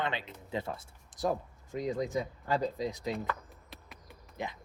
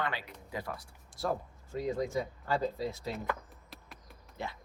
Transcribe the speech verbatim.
Panic, dead fast. So, three years later, I bit face thing. Yeah.